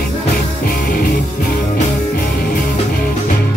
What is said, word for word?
(no speech)